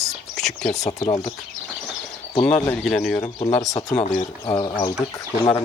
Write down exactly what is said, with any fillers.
küçükken satın aldık. Bunlarla ilgileniyorum. Bunları satın alıyor, aldık. Bunların